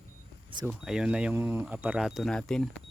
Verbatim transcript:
So ayun na yung aparato natin.